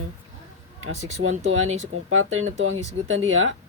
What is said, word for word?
uh, six one two ani. So kung pattern na to ang hisgutan diha,